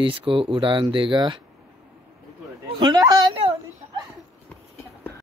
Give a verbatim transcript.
इसको उड़ान देगा।